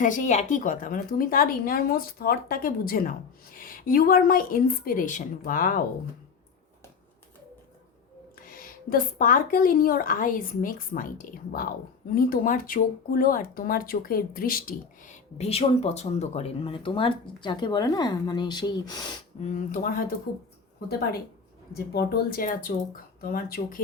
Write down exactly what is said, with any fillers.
সেই একই কথা, মানে তুমি তার ইনারমোস্ট থটটাকে বুঝে নাও। You R my inspiration, wow. The sparkle in your eyes makes my day, wow. উনি তোমার চোখগুলো আর তোমার চোখের দৃষ্টি ভীষণ পছন্দ করেন, মানে তোমার যাকে বলে না, মানে সেই তোমার হয়তো খুব হতে পারে যে পটল চেরা চোখ, তোমার চোখে